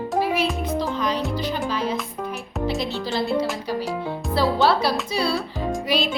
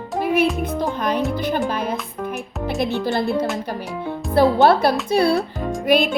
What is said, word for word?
may ratings to ha, hindi to siya bias kahit taga dito lang din naman kami. So, welcome to Ratings